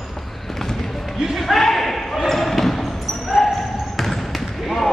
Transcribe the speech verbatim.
You can make it!